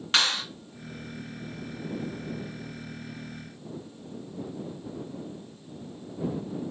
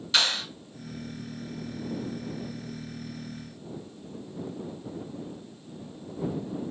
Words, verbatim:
(no speech)